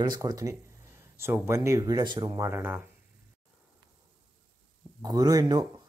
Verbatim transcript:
ತಿಳಿಸ್ಕೊಡ್ತೀನಿ. ಸೊ ಬನ್ನಿ ವಿಡಿಯೋ ಶುರು ಮಾಡೋಣ. ಗುರು ಇನ್ನು